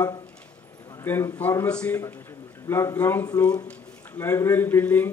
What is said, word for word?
then pharmacy, block ground floor, library building,